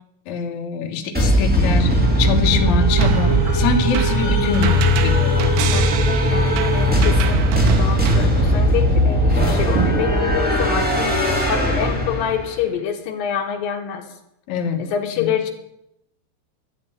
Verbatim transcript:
eee, işte istekler, çalışma, çaba sanki hepsi bir bütün gibi geliyor. Kesinlikle doğru söylüyorsun. Hani belki de bir şey olmayı beklediğin zaman en kolay bir şey bile senin ayağına gelmez. Evet. Mesela bir şeyler